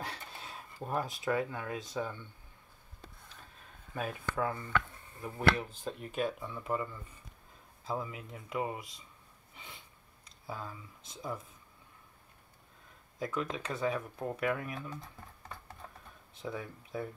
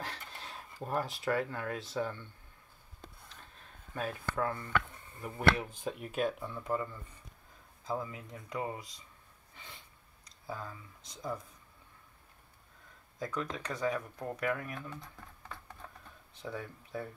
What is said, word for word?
wire straightener is um, made from the wheels that you get on the bottom of aluminium doors. Um, of, they're good because they have a ball bearing in them, so they, they